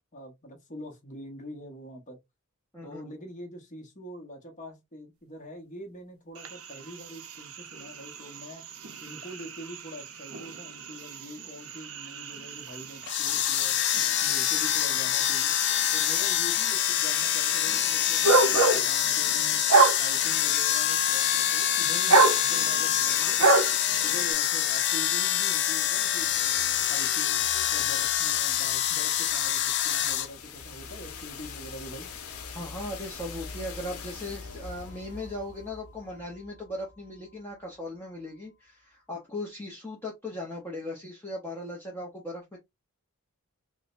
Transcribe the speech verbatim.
अ, मतलब full of greenery है वो वहाँ पर। हुँ, तो हुँ। लेकिन ये जो सिसु और लाचापास इ इधर है, ये मैंने थोड़ा-सा पहली बार ही तुमसे सुना भाई, तो मैं इनको लेके भी थोड़ा एक्साइटेड हूँ कि यार ये कौन-सी नई जगह है जो भाई ने एक्सप्लोर किया है, मेरे को भी थोड़ा जाना चाहिए। तो मेरा ये भी एक जानना चाहता था कि जैसे माउंटेनिंग, हाइकिंग वगैरह में शौक है, तो इधर ही है अगर मैं अगर जाऊँ तो इधर ऐसे एक्टिविटीज़ भी होती है क्या कि अ, हाइकिंग या बर्फ़ में या बर्फ़ बर्फ़ के पहाड़ों में स्कीइंग वगैरह कुछ ऐसा होता है एक्टिविटीज़ वगैरह भी भाई? हाँ, हाँ, अरे सब होती है। अगर आप जैसे अ, मई में जाओगे ना तो आपको मनाली में तो बर्फ नहीं मिलेगी, ना कसौल में मिलेगी। आपको सिसु तक तो जाना पड़ेगा, सिसु या बारालाचा पे आपको बर्फ